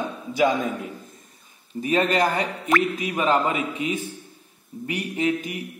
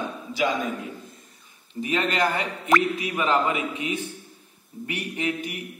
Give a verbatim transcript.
जानेंगे। दिया गया है ए टी बराबर इक्कीस, बी ए टी